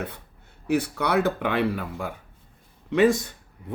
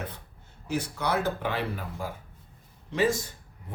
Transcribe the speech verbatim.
is called prime number. Means